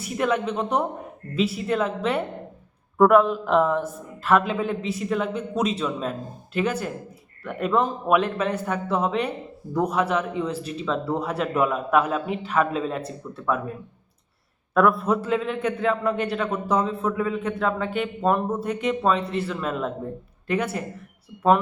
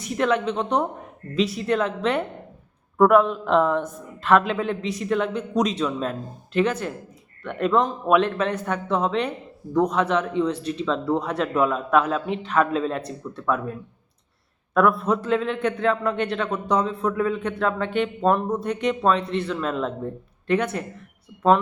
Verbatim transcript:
সিতে লাগবে কত, বিসিতে লাগবে টোটাল থার্ড লেভেলে বিসিতে লাগবে কুড়ি জন ম্যান, ঠিক আছে। এবং ওয়ালেট ব্যালেন্স থাকতে হবে দু হাজার ইউএসডিটি বা দু হাজার ডলার, তাহলে আপনি থার্ড লেভেলে অ্যাচিভ করতে পারবেন। তারপর ফোর্থ লেভেলের ক্ষেত্রে আপনাকে যেটা করতে হবে, ফোর্থ লেভেলের ক্ষেত্রে আপনাকে পনেরো থেকে পঁয়ত্রিশ জন ম্যান লাগবে, ঠিক আছে।